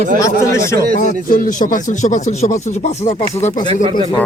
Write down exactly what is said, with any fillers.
পাঁচচল্লিশশো পাঁচচল্লিশশো পাঁচচল্লিশশো পাঁচচল্লিশশো পাঁচ হাজার পাঁচ হাজার পাঁচ হাজার